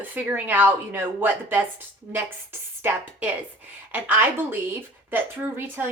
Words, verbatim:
figuring out, you know, what the best next step is. And I believe that through retailing